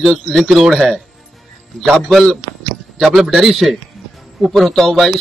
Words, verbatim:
जो link road है जाबल जाबल बडरी से ऊपर होता हुआ